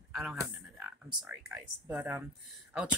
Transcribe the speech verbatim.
I don't have none of that. I'm sorry, guys. But um, I'll try.